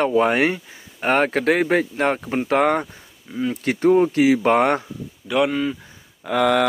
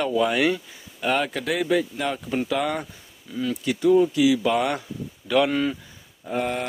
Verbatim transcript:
Awai kedai baik nak kebentar kitu ki ba don